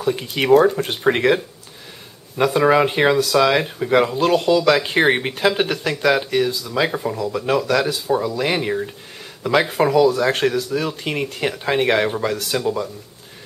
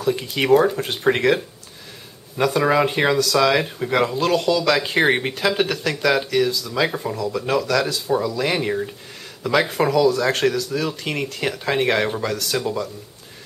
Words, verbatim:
clicky keyboard, which is pretty good. Nothing around here on the side. We've got a little hole back here. You'd be tempted to think that is the microphone hole, but no, that is for a lanyard. The microphone hole is actually this little teeny tiny guy over by the cymbal button.